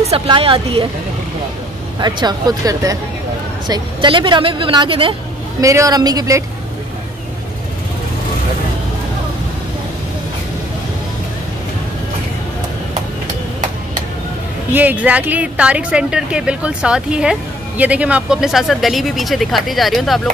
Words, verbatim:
Supply आती है? अच्छा, खुद करते हैं, सही। चलिए फिर हमें भी बना के दें, मेरे और अम्मी की प्लेट। ये एग्जैक्टली तारिक सेंटर के बिल्कुल साथ ही है। ये देखिए, मैं आपको अपने साथ साथ गली भी पीछे दिखाते जा रही हूँ, तो आप लोग